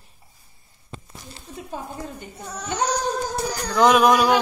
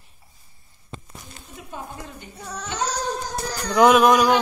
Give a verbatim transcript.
लगाओ लगाओ लगाओ